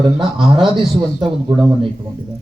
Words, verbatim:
ಅವರನ್ನ ಆರಾಧಿಸುವಂತ ಒಂದು ಗುಣವನ್ನು ಇಟ್ಟುಕೊಂಡಿದ್ದಾರೆ.